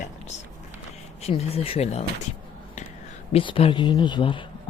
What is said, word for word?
Şimdi size şöyle anlatayım. Bir süper gücünüz var